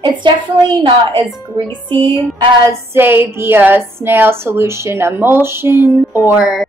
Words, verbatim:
It's definitely not as greasy as, say, the uh, snail solution emulsion or